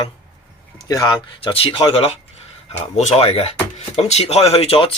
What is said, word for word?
啲碳就切開佢咯，嚇冇所謂嘅。咁切開去咗